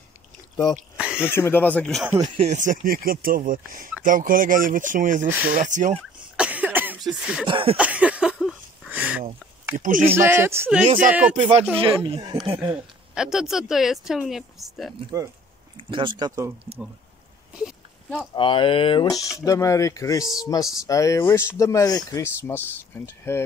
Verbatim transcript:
to wrócimy do was, jak już będzie jedzenie gotowe. Tam kolega nie wytrzymuje z restauracją. No. I później macie nie zakopywać w ziemi. A to co to jest? Czemu nie puste? Kaszka to... No. I wish the Merry Christmas, I wish the Merry Christmas and happy